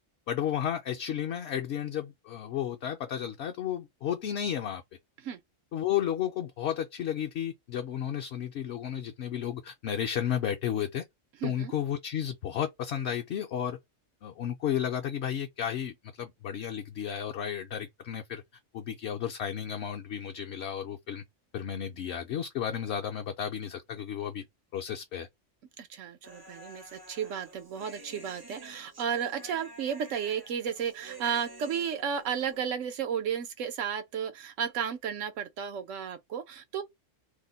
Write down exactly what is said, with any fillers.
But वो वहाँ actually में एट द एंड जब अ, वो होता है, पता चलता है, तो वो होती नहीं है वहाँ पे। हुँ। तो वो लोगों को बहुत अच्छी लगी थी, जब उन्होंने सुनी थी, लोगों ने जितने भी लोग नरेशन में बैठे हुए थे, तो हुँ, हुँ। उनको वो चीज़ बहुत पसंद आई थी और अ, उनको ये लगा था कि भाई ये क्या ही मतलब बढ़िया लिख दिया है और राइ डायरेक्टर ने फिर वो भी किया, उधर साइनिंग अमाउंट भी मुझे मिला और वो फ़िल्म फिर मैंने दी आगे। उसके बारे में ज़्यादा मैं बता भी नहीं सकता क्योंकि वो अभी प्रोसेस पे है। अच्छा, चलो वेरी नाइस अच्छी बात है, बहुत अच्छी बात है। और अच्छा आप ये बताइए कि जैसे अ, कभी अ, अलग-अलग जैसे ऑडियंस के साथ अ, काम करना पड़ता होगा आपको, तो